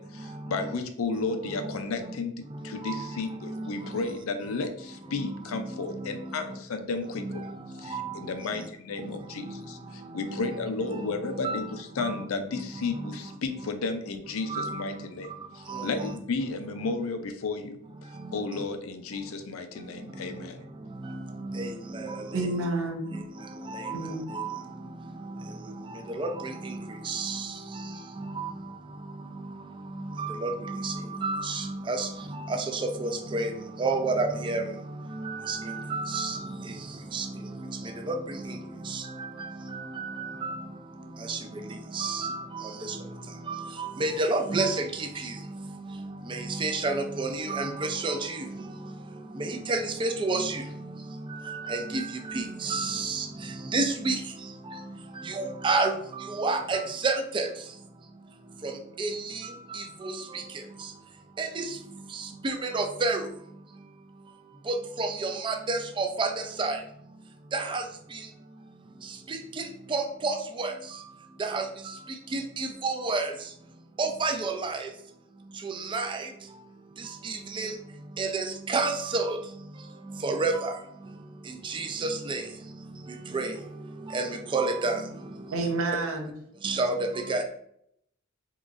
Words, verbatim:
by which, O Lord, they are connecting to this seed with. We pray that let speed come forth and answer them quickly in the mighty name of Jesus. We pray that, Lord, wherever they will stand, that this seed will speak for them in Jesus' mighty name. Let it be a memorial before you, O Lord, in Jesus' mighty name. Amen. Amen. Amen. Amen. Amen. Amen. May the Lord bring increase. May the Lord release increase. As as Osoph was praying, all what I'm hearing is increase, increase, increase. May the Lord bring increase as you release on this altar. May the Lord bless and keep you. May His face shine upon you and bless unto you. May He turn His face towards you and give you peace. This week, you are you are exempted from any evil speakers, any spirit of Pharaoh, both from your mother's or father's side, that has been speaking pompous words, that has been speaking evil words over your life. Tonight, this evening, it is cancelled forever. In Jesus' name, we pray and we call it down. Amen. Shout the big guy.